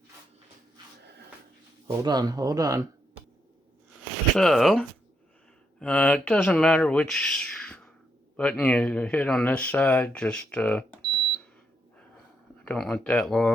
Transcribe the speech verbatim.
Hold on, hold on. So, uh, it doesn't matter which button you hit on this side, just, uh, I don't want that long.